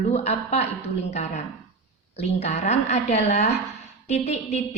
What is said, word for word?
Lalu apa itu lingkaran? Lingkaran adalah titik-titik